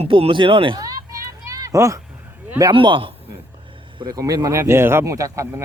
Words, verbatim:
ปุ่มมันสิเนาะเนี่ยฮะแบมบ่ไปคอมเมนต์มาแน่เนี่ยครับหูจักพันมัน